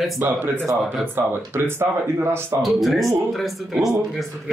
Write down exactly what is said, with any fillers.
Predstava, predstava, predstava. Predstava in razstava. sto, tristo, tristo, tristo, tristo.